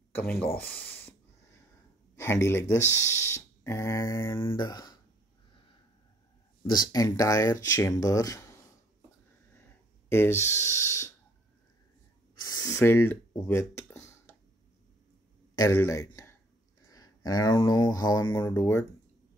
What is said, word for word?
coming off handy like this, and this entire chamber is filled with araldite, and I don't know how I'm going to do it.